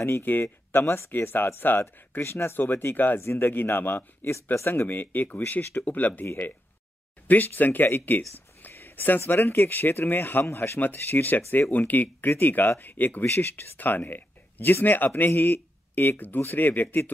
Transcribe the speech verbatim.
कहानी के तमस के साथ साथ कृष्णा सोबती का जिंदगी नामा इस प्रसंग में एक विशिष्ट उपलब्धि है। पृष्ठ संख्या इक्कीस। संस्मरण के क्षेत्र में हम हशमत शीर्षक से उनकी कृति का एक विशिष्ट स्थान है, जिसमें अपने ही एक दूसरे व्यक्तित्व